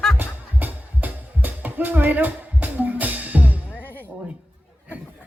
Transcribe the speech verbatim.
มึงหน่อยแล้วโอ้ย